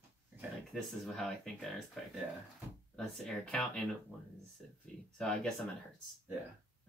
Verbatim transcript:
Okay. Like, this is how I think an earthquake. Yeah. Let's air count in what is it be? So I guess I'm at hertz. Yeah.